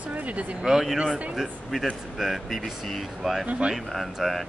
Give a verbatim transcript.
So does it well, you know, the, we did the B B C Live mm-hmm. climb, and uh,